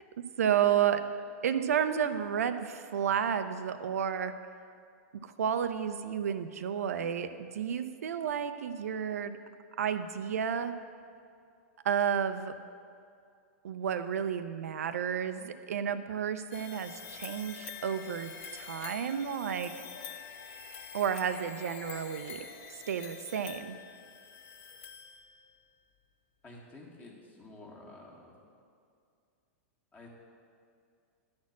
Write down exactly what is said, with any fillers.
So, in terms of red flags or qualities you enjoy, do you feel like your idea of what really matters in a person has changed over time? Like, or has it generally stayed the same? I think it's more of I